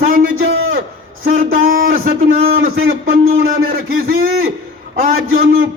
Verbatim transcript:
ਸਮਝ ਸਰਦਾਰ ਸਤਨਾਮ ਸਿੰਘ ਪੰਨੂ ਨੇ ਰੱਖੀ ਸੀ, ਅੱਜ ਉਹਨੂੰ